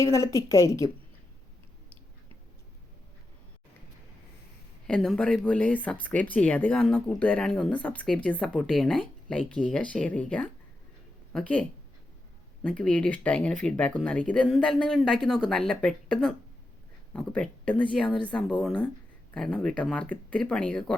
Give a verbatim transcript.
Gravy നല്ല തിക്കായിരിക്കും. എന്നും പറയും പോലെ സബ്സ്ക്രൈബ് ചെയ്യാതെ കാണുന്ന കൂട്ടുകാരാണെങ്കിൽ ഒന്ന് സബ്സ്ക്രൈബ് ചെയ്ത് സപ്പോർട്ട് ചെയ്യണേ. ലൈക്ക് ചെയ്യുക, ഷെയർ ചെയ്യുക. ഓക്കെ, നിങ്ങൾക്ക് വീഡിയോ ഇഷ്ടമായി ഇങ്ങനെ ഫീഡ്ബാക്ക് ഒന്നും അറിയിക്കും. ഇത് എന്തായാലും നിങ്ങൾ ഉണ്ടാക്കി നോക്കും. നല്ല പെട്ടെന്ന് നമുക്ക് പെട്ടെന്ന് ചെയ്യാവുന്നൊരു സംഭവമാണ്. കാരണം വീട്ടമ്മമാർക്ക് ഇത്തിരി പണിയൊക്കെ